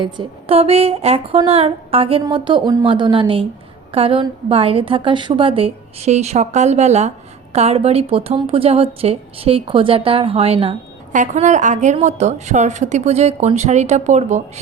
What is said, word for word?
হয়েছে। তবে এখন আর আগের মতো উন্মাদনা নেই, কারণ বাইরে থাকার সুবাদে সেই সকালবেলা কার বাড়ি প্রথম পূজা হচ্ছে সেই খোঁজাটা আর হয় না। এখন আর আগের মতো সরস্বতী পুজোয় কোন শাড়িটা পরবো